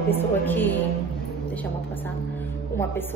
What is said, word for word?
Pessoa que... Deixa a mão passar. Uma pessoa